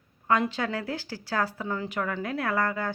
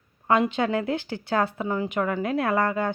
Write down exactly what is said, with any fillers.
అంచు అనేది స్టిచ్ చేస్తున్నాను చూడండి. నేను ఎలాగా